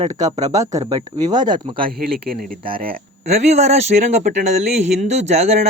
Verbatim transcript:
ಕರ್ನಾಟಕ ಪ್ರಭಾಕರ್ ಭಟ್ ವಿವಾದಾತ್ಮಕ ಹೇಳಿಕೆ ನೀಡಿದ್ದಾರೆ. ರವಿವಾರ ಶ್ರೀರಂಗಪಟ್ಟಣದಲ್ಲಿ ಹಿಂದೂ ಜಾಗರಣ